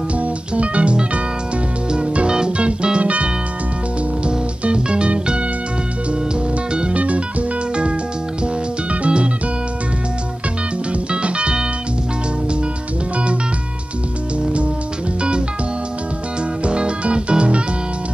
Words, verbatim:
(no speech)